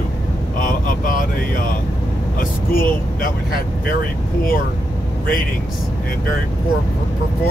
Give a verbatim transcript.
uh, about a, uh, a school that would had very poor ratings and very poor performance.